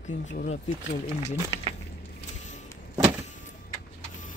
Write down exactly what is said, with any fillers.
Looking for a petrol engine.